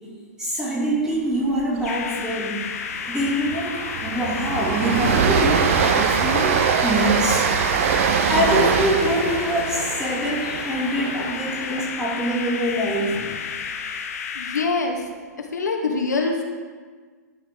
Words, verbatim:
Silently, you are a bad friend. They will like, wow, you have to be nice. I will feel when you have seven hundred other things happening in your life. Yes, I feel like real